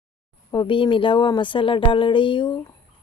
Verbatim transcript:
Hobi milawa masala डाल रही हूँ।